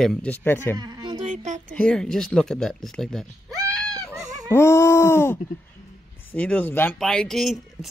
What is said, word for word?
him. Just pet him. How do I pet him? Here, just look at that. Just like that. Oh! See those vampire teeth? It's